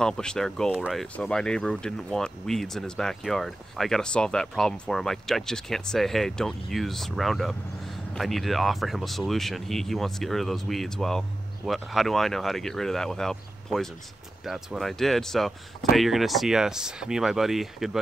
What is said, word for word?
accomplish their goal, right? So my neighbor didn't want weeds in his backyard. I got to solve that problem for him. I, I just can't say, hey, don't use Roundup. I need to offer him a solution. He, he wants to get rid of those weeds. Well, what, how do I know how to get rid of that without poisons? That's what I did. So today you're going to see us, me and my buddy, good buddy,